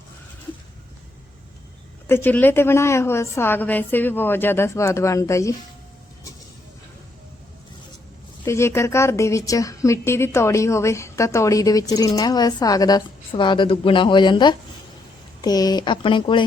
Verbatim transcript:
ਤੇ ਚੁੱਲ੍ਹੇ ਤੇ ਬਣਾਇਆ ਹੋਇਆ ਸਾਗ ਵੈਸੇ ਵੀ ਬਹੁਤ ਜ਼ਿਆਦਾ ਸਵਾਦ ਬਣਦਾ ਜੀ। ਤੇ ਜੇਕਰ ਘਰ ਦੇ ਵਿੱਚ ਮਿੱਟੀ ਦੀ ਤੌੜੀ ਹੋਵੇ ਤਾਂ ਤੌੜੀ ਦੇ ਵਿੱਚ ਰਿੰਨਿਆ ਹੋਇਆ ਸਾਗ ਦਾ ਸਵਾਦ ਦੁੱਗਣਾ ਹੋ ਜਾਂਦਾ। ਤੇ ਆਪਣੇ ਕੋਲੇ